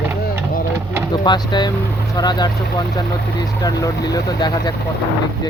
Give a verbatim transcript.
তো first time ছয় হাজার আটশো পঞ্চান্ন তিরিশ স্টার লোড নিল। তো দেখা যাক প্রথম দিক দিয়ে